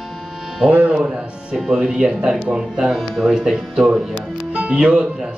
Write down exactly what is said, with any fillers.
Horas se podría estar contando esta historia y otras